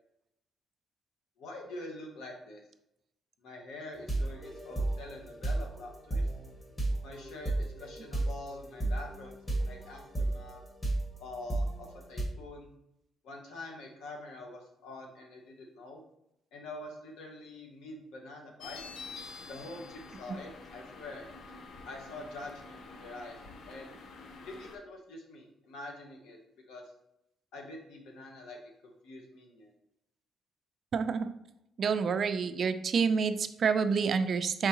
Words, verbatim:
Why do I look like this? My hair is doing its own telenovela plot twist. My shirt is questionable, my background feels like aftermath uh, of a typhoon. One time my camera was on and I didn't know, and I was literally mid banana bite. The whole trip saw it, I swear. I saw judgment in their eyes, and maybe that was just me imagining it because I bit the banana like a confused minion. Don't worry, your teammates probably understand